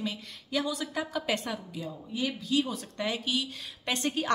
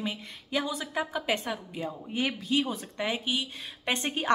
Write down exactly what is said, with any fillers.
में, या हो सकता है आपका पैसा रुक गया हो। ये भी हो सकता है कि पैसे की